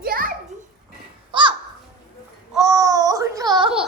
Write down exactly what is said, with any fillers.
Daddy. Oh! Oh no!